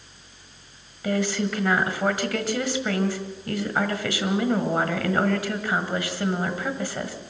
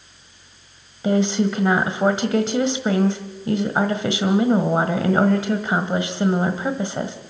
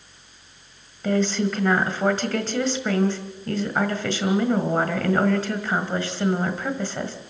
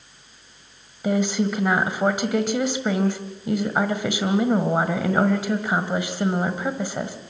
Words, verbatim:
Those who cannot afford to go to the springs use artificial mineral water in order to accomplish similar purposes.